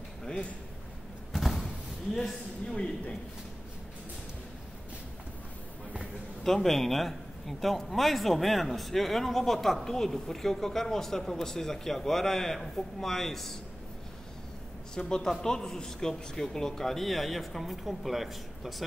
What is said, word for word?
É isso? E, esse, e o item? Também, né? Então, mais ou menos, eu, eu não vou botar tudo, porque o que eu quero mostrar para vocês aqui agora é um pouco mais... Se eu botar todos os campos que eu colocaria, ia ficar muito complexo, tá certo?